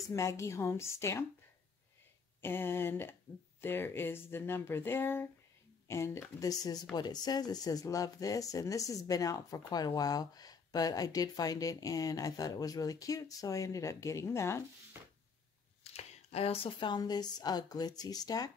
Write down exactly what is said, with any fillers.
Maggie Holmes stamp, and there is the number there, and this is what it says. It says love this, and this has been out for quite a while, but I did find it and I thought it was really cute, so I ended up getting that. I also found this uh, glitzy stack,